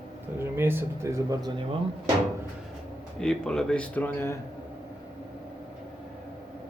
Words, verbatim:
Także miejsca tutaj za bardzo nie mam. I po lewej stronie